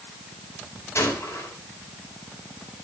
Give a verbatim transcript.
(no speech)